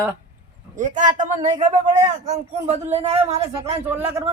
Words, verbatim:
એક આ તમને નહીં ખબર પડે કંકુન બધું લઈને આવ્યો મારે સકલાને ચોલ્લા કરવા